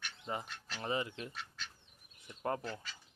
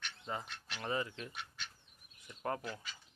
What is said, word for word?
இதா அங்கே தான் இருக்குது. சரி பார்ப்போம்.